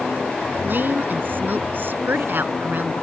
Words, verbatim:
Flame and smoke spurted out around the